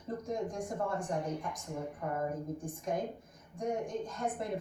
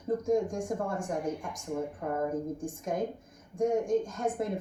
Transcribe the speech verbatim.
Look, the, the survivors are the absolute priority with this scheme. The, it has been a